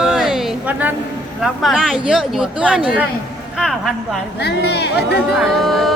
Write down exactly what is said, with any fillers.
วันนั้นหลังบ้านได้เยอะอยู่ตัวนี่ห้าพันกว่านั่นแหละ